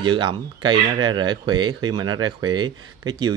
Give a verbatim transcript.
giữ ẩm, cây nó ra rễ khỏe. Khi mà nó ra khỏe, cái chiều